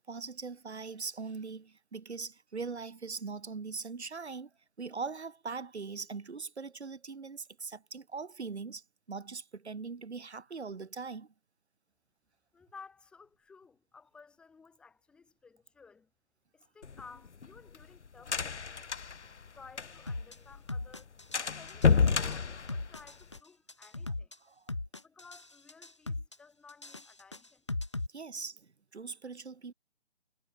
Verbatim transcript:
positive vibes only, because real life is not only sunshine. We all have bad days, and true spirituality means accepting all feelings, not just pretending to be happy all the time. That's so true. A person who is actually spiritual stay calm even during tough days, tries to understand others, and doesn't compare or try to prove anything. Because real peace does not need attention. Yes, true spiritual people